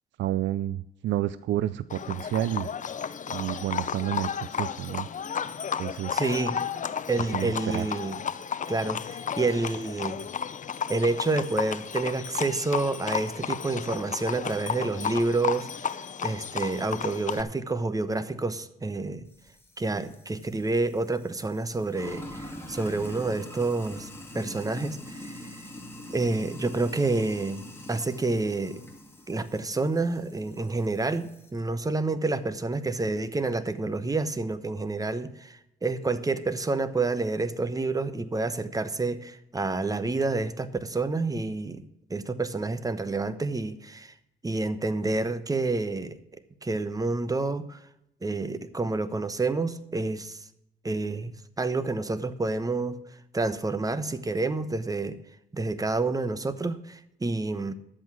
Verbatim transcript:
aún no descubren su potencial y, y bueno, están en el proceso, ¿no? Entonces, Sí, el, sin esperar. el, claro, y el, el hecho de poder tener acceso a este tipo de información a través de los libros este, autobiográficos o biográficos eh, que, ha- que escribe otra persona sobre, sobre uno de estos personajes, eh, yo creo que hace que las personas en, en general, no solamente las personas que se dediquen a la tecnología, sino que en general eh, cualquier persona pueda leer estos libros y pueda acercarse a la vida de estas personas y de estos personajes tan relevantes y, y entender que, que el mundo eh, como lo conocemos es, es algo que nosotros podemos transformar si queremos desde, desde cada uno de nosotros. Y